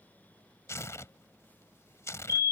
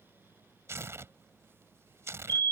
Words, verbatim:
(no speech)